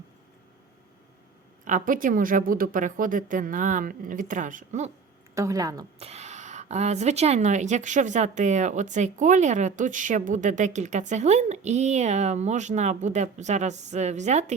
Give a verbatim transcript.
А потім вже буду переходити на вітраж. Ну, то гляну. Звичайно, якщо взяти оцей колір, тут ще буде декілька цеглин, і можна буде зараз взяти